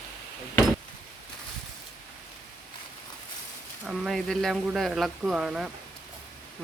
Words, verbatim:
അമ്മ ഇതെല്ലാം കൂടെ ഇളക്കുവാണ്.